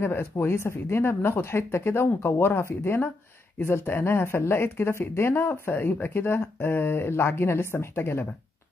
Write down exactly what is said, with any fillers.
بقت كويسه في ايدينا بناخد حته كده ونكورها في ايدينا، اذا التقيناها فلقت كده في ايدينا فيبقى كده العجينه لسه محتاجه لبن.